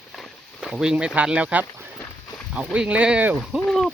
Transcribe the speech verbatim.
วิ่งไม่ทันแล้วครับเอาวิ่งเร็ว